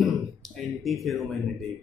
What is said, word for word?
anti ferromagnetic